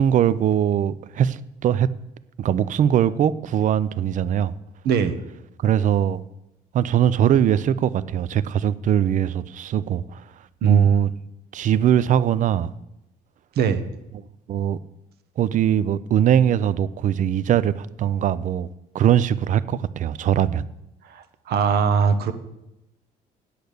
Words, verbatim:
걸고 했더 했 그러니까 목숨 걸고 구한 돈이잖아요. 네. 그래서 아, 저는 저를 위해 쓸 것 같아요. 제 가족들 위해서도 쓰고 뭐 음, 집을 사거나 네. 뭐 어디 뭐 은행에서 놓고 이제 이자를 받던가 뭐 그런 식으로 할 것 같아요. 저라면. 아, 그렇